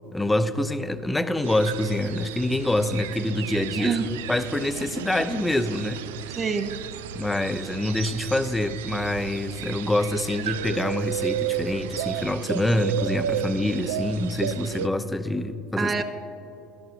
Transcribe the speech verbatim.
Eu não gosto de cozinhar. Não é que eu não gosto de cozinhar, né? Acho que ninguém gosta, né? Aquele do dia a dia. Você faz por necessidade mesmo, né? Sim. Mas eu não deixo de fazer. Mas eu gosto, assim, de pegar uma receita diferente, assim, final de semana, e cozinhar pra família, assim. Não sei se você gosta de fazer Ah, assim.